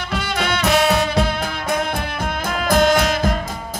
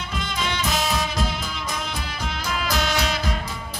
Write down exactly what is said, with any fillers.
(no speech)